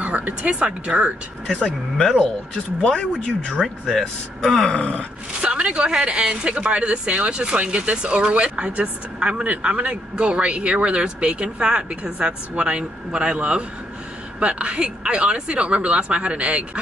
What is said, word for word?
It tastes like dirt. It tastes like metal. Just why would you drink this? Ugh. So I'm gonna go ahead and take a bite of the sandwich just so I can get this over with. I just, I'm gonna, I'm gonna go right here where there's bacon fat because that's what I, what I love. But I, I honestly don't remember the last time I had an egg.